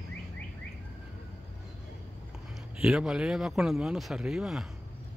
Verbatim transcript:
Mira, Valeria va con las manos arriba.